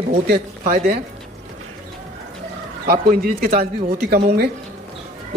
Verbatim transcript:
बहुत ही फायदे हैं, आपको इंजरीज के चांस भी बहुत ही कम होंगे।